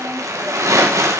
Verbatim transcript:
(no speech)